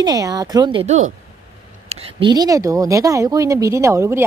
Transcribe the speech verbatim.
미리네야. 그런데도 미리네도 내가 알고 있는 미리네 얼굴이